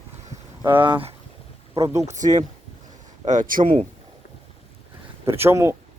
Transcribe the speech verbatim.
продукції. Чому? Причому